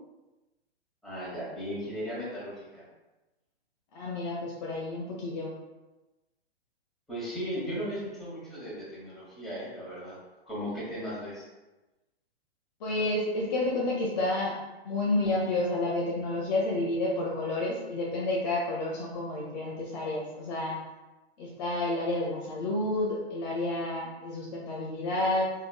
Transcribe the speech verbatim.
Ah, ya. Y ingeniería metalúrgica. Ah, mira, pues por ahí un poquillo. Pues sí, yo no había escuchado mucho de, de tecnología, eh, la verdad. ¿Cómo qué temas ves? Pues es que haz de cuenta que está muy, muy amplio. O sea, la biotecnología se divide por colores y depende de cada color, son como diferentes áreas. O sea, está el área de la salud, el área de sustentabilidad.